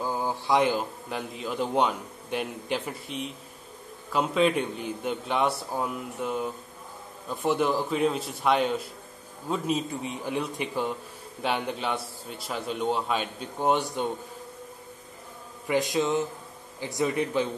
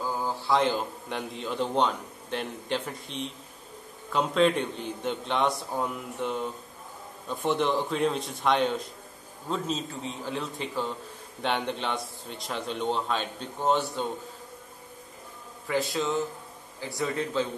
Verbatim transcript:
uh, higher than the other one, then definitely comparatively the glass on the uh, for the aquarium which is higher would need to be a little thicker than the glass which has a lower height, because the pressure exerted by